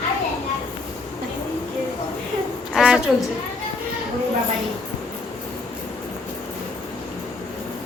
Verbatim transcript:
আর চলছে